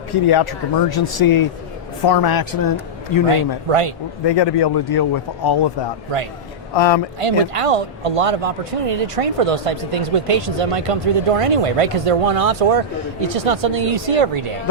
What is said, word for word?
Pediatric emergency, farm accident, you right, name it. Right. They got to be able to deal with all of that. Right. Um, and, and without a lot of opportunity to train for those types of things with patients that might come through the door anyway, right? Because they're one-offs or it's just not something you see every day.